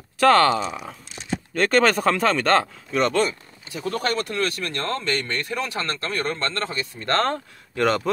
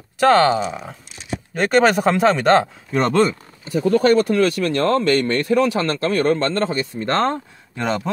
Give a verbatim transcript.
자, 여기까지 봐주셔서 감사합니다. 여러분, 제 구독하기 버튼을 누르시면요 매일매일 새로운 장난감을 여러분 만나러 가겠습니다. 여러분